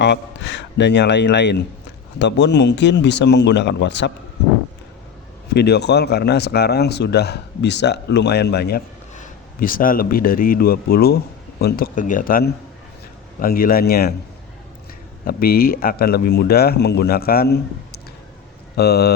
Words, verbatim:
out, dan yang lain-lain. Ataupun mungkin bisa menggunakan WhatsApp video call, karena sekarang sudah bisa lumayan banyak, bisa lebih dari dua puluh untuk kegiatan panggilannya. Tapi akan lebih mudah menggunakan eh,